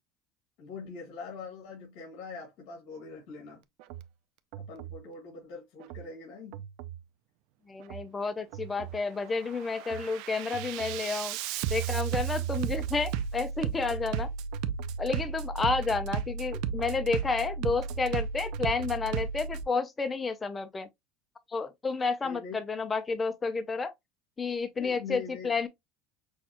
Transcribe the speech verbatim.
वो डीएसएलआर वाला जो कैमरा है आपके पास वो भी रख लेना, अपन फोटो वोटो बदल शूट करेंगे ना। नहीं नहीं बहुत अच्छी बात है, बजट भी मैं कर लूँ, कैमरा भी मैं ले आऊँ। तो एक काम करना, तुम जो है ऐसे ही आ जाना, लेकिन तुम आ जाना, क्योंकि मैंने देखा है दोस्त क्या करते हैं, प्लान बना लेते हैं फिर पहुंचते नहीं है समय पे। तो तुम ऐसा नहीं मत नहीं कर देना बाकी दोस्तों की तरह कि इतनी अच्छी नहीं अच्छी नहीं प्लान